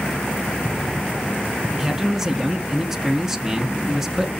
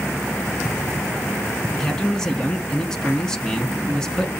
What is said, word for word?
The captain was a young, inexperienced man who was put